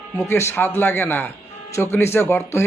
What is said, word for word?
মুখে স্বাদ লাগে না, চোখ নিচে গর্ত